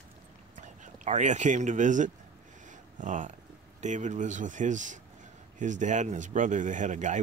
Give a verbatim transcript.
Arya came to visit. Uh, David was with his his dad and his brother. They had a guy